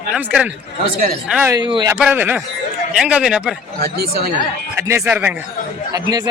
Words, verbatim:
ನಮಸ್ಕಾರ ನಮಸ್ಕಾರ ಅಣ್ಣ ಇವು ವ್ಯಾಪಾರ ಅದೇನು ಹೆಂಗ ಅದೇನು ವ್ಯಾಪಾರ ಹದಿನೈದು ಸಾವಿರ ಹದಿನೈದು ಸಾವಿರದಂಗ ಹದಿನೈದು ಸಾವಿರ